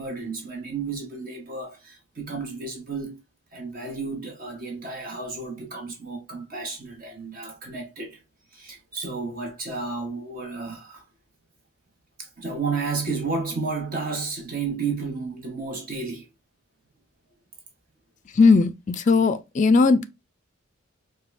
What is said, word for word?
burdens. When invisible labor becomes visible and valued, uh, the entire household becomes more compassionate and uh, connected. So, what, uh, what uh, so I want to ask is what small tasks drain people the most daily? Hmm. So, you know,